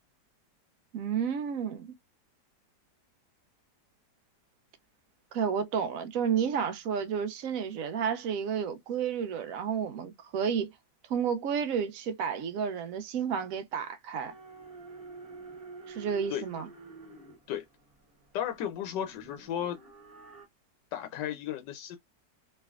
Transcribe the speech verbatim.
嗯。可以，我懂了，就是你想说的，就是心理学它是一个有规律的，然后我们可以通过规律去把一个人的心房给打开，是这个意思对吗？对，当然并不是说只是说打开一个人的心，